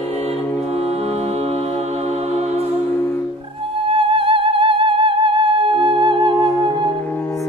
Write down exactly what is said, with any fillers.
(no speech)